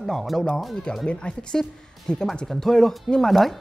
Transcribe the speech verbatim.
đỏ đâu đó như kiểu là bên iFixit thì các bạn chỉ cần thuê thôi. Nhưng mà đấy,